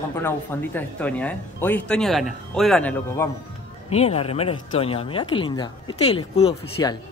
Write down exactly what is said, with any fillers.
Compré una bufandita de Estonia, ¿eh? Hoy Estonia gana. Hoy gana, loco, vamos. Miren la remera de Estonia. Mirá qué linda. Este es el escudo oficial.